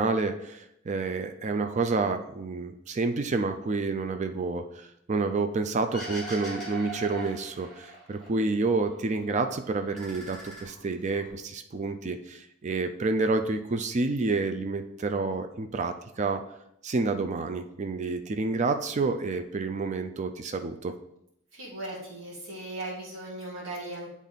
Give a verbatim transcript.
Ehm, è una cosa, mhmm, semplice ma a cui non avevo non avevo pensato, comunque non non mi c'ero messo. Per cui io ti ringrazio per avermi dato queste idee, questi spunti e prenderò i tuoi consigli e li metterò in pratica sin da domani. Quindi ti ringrazio e per il momento ti saluto. Figurati, se hai bisogno magari an